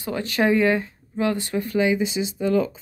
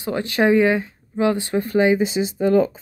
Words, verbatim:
Thought I'd show you rather swiftly. This is the look